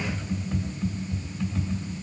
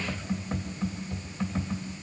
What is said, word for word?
(no speech)